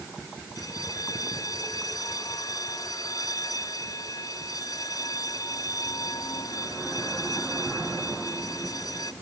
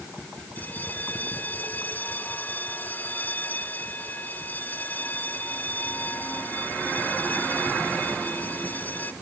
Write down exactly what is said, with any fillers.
(no speech)